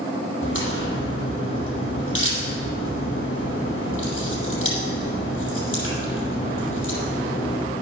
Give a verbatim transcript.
(no speech)